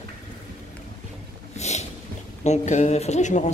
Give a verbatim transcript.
Donc, il euh, faudrait que je me renseigne.